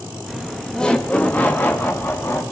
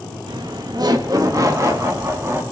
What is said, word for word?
(no speech)